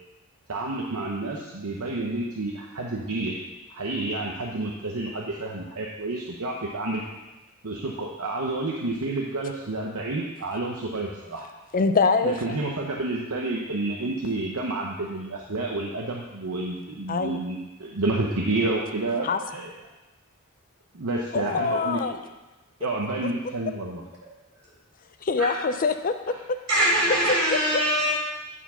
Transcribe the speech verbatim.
تعاملك مع الناس بيبين إن أنتِ حد كبير حقيقي يعني، حد ملتزم وحد فاهم الحياة كويس وبيعرف يتعامل بأسلوب قوي. عاوز أقول لِك إن في رجالة في الأربعين عقلهم صغير الصراحة. أنت عارف لكن دي مفاجأة بالنسبة لي إن أنتِ جامعة بين الأخلاق والأدب وال أيوه والدماغ الكبيرة وكده. حصل. بس أحب أقول لِك آه عقبال مية سنة والله. يا حسام